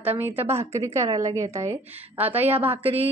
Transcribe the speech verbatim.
आता मी इथं भाकरी करायला घेत आहे. आता या भाकरी